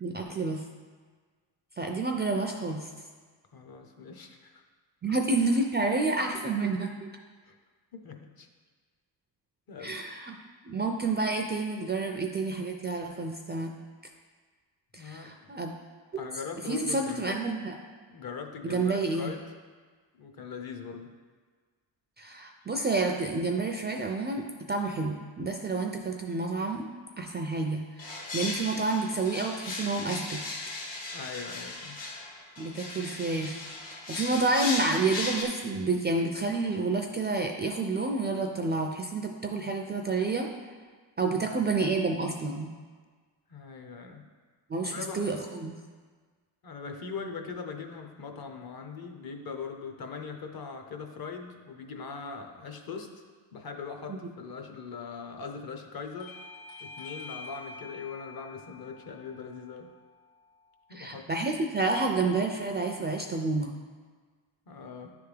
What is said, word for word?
للاكل بس. فدي ما تجربهاش خالص. خلاص ماشي. هات اندومي شعريه احسن منها. يلا. ممكن بقى ايه تاني تجرب، ايه تاني حاجات ليها علاقه بالسمك؟ آه. أب... انا جربت في برضو صوصات بتبقى ال... نازلة جربت الجمبري جنبها فرايد، ايه. وكان لذيذ برضو. بص هي الجمبري فرايد عموما طعمه حلو، بس لو انت اكلته من مطعم احسن حاجه، لان في مطاعم بتسويه قوي تحس ان هو مأسبك، ايوه ايوه فاهم. بتاكل فراخ. وفي مطاعم مع- يا دوبك بس بت يعني بتخلي الغلاف كده ياخد لون ويلا تطلعه تحس انت بتاكل حاجه كده طريه، او بتاكل بني ادم اصلا، ايوه ايوه. مش انا بقى مستوي خالص. انا بقى في وجبه كده بجيبها في مطعم عندي، بيبقى برضو تمانية قطع كده فرايد، وبيجي معاه عيش توست. بحب بقى احط في العيش ال- قصدي في العيش الكايزر اتنين، مع بعمل كده ايه وانا بعمل السندوتش، يعني بيبقى لذيذ قوي. وبحط. بحس بصراحه الجمبري فرايد عايز عيش طابونه. آه